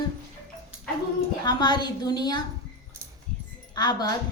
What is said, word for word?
हमारी दुनिया आबाद